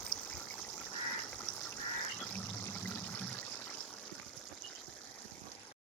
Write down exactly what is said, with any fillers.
(no speech)